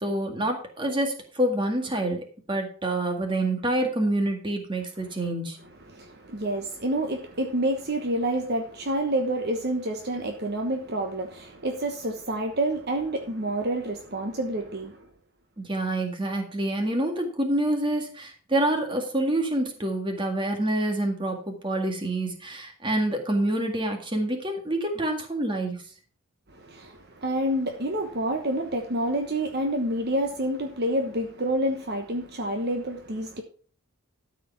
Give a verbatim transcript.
So, not uh, just for one child, but uh, for the entire community, it makes the change. Yes, you know, it, it makes you realize that child labor isn't just an economic problem, it's a societal and moral responsibility. Yeah, exactly. And you know, the good news is there are uh, solutions too with awareness and proper policies and community action. We can we can transform lives. And you know what? You know, technology and media seem to play a big role in fighting child labor these days.